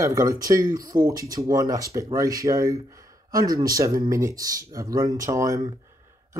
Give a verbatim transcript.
Now we've got a two forty to one aspect ratio, one hundred and seven minutes of run time,